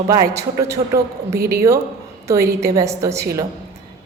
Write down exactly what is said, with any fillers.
সবাই ছোট ছোট ভিডিও তৈরিতে ব্যস্ত ছিল।